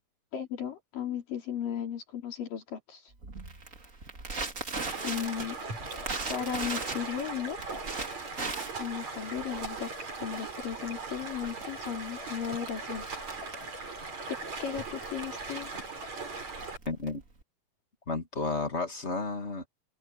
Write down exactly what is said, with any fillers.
pero a mis diecinueve años conocí los gatos. Y para mi experiencia, en mi familia los gatos cuando crecen simplemente son una adoración. ¿Qué, qué gato tienes tú? En cuanto a raza,